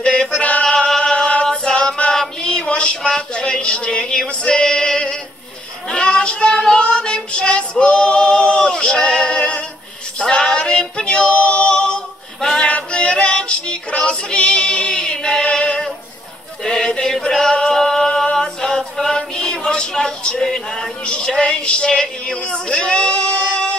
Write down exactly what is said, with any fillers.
Gdy wraca ma miłość, ma częściej i łzy, nasz walonym przez burzę, w starym pniu wiatny ręcznik rozwinę. Wtedy wraca twa miłość, matczyna i szczęście i łzy.